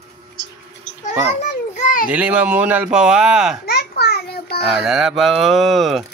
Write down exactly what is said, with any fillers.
Dili mamunal pa ha. Ah, nana pa oh.